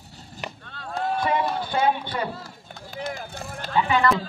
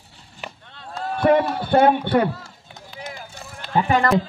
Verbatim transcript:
សូមសូមសូមតែតែ